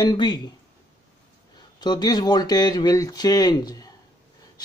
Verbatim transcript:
N B. So this voltage will change.